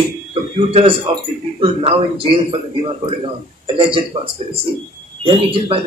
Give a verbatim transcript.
computers of the people now in jail for the Bhima Koregaon alleged conspiracy. They are eaten by the